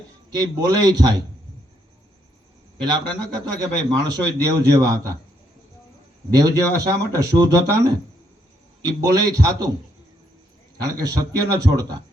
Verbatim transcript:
કે બોલે થાય. એટલે આપણે ન કહેતા કે ભાઈ માણસો દેવ જેવા હતા. દેવ જેવા શા માટે? શુદ્ધ હતા ને, એ બોલે થતું, કારણ કે સત્ય ન છોડતા.